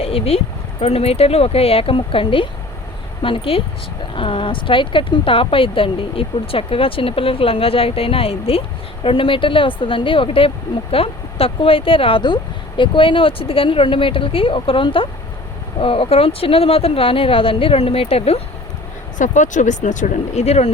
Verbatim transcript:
ఇది రెండు మీటర్లు ఒకే ఏకముక్క అండి. మనకి స్ట్రైట్ కటింగ్ టాప్ అయిద్దండి. ఇప్పుడు చక్కగా చిన్నపిల్లలకి లంగా జాకెట్ అయినా అయిద్ది. రెండు మీటర్లే వస్తుందండి ఒకటే ముక్క. తక్కువ అయితే రాదు, ఎక్కువైనా వచ్చింది కానీ రెండు మీటర్లకి ఒక రొంత ఒక రొంత చిన్నది మాత్రం రానే రాదండి. రెండు మీటర్లు సపోజ్ చూపిస్తున్నా చూడండి. ఇది రెండు